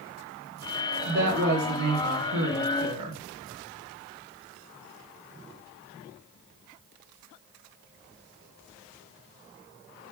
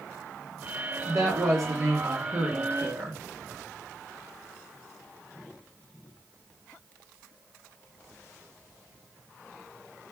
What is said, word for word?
That was the name I heard up there.